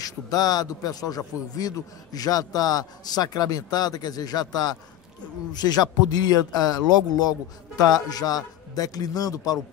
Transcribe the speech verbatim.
estudado, o pessoal já foi ouvido, já está sacramentado, quer dizer, já está, você já poderia uh, logo, logo estar tá já declinando para o